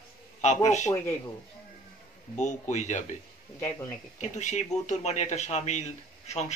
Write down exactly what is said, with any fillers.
বউ কই যাইব বউ কই যাবে যাইব নাকি কিন্তু সেই বউ তোর মানে একটা স্বামী